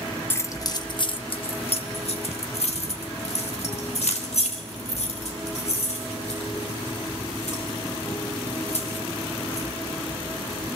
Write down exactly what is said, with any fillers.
(no speech)